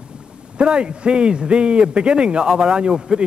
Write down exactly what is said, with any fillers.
Tonight sees the beginning of our annual footy